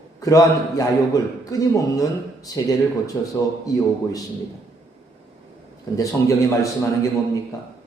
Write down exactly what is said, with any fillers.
그러한 야욕을 끊임없는 세대를 거쳐서 이어오고 있습니다. 그런데 성경이 말씀하는 게 뭡니까?